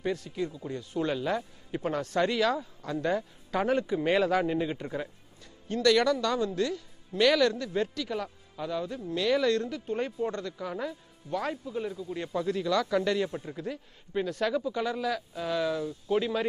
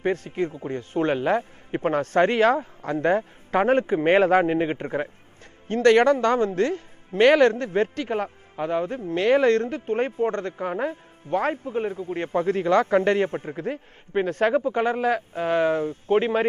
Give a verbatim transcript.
பேர் சிக்கி இருக்கக்கூடிய சூழல்ல இப்போ நான் சரியா அந்த டனலுக்கு மேலே தான் நின்றுகிட்டு இருக்கிறேன். இந்த இடம் தான் வந்து மேலே இருந்து வெர்டிகலா, அதாவது மேலே இருந்து துளை போடுறதுக்கான வாய்ப்புகள் இருக்கக்கூடிய பகுதிகளாக கண்டறியப்பட்டிருக்குது. இப்போ இந்த சிகப்பு கலர்ல கொடி மாதிரி